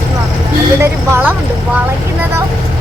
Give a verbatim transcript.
ഇവിടെ ഒരു വളമുണ്ട്, വളയ്ക്കുന്നതോ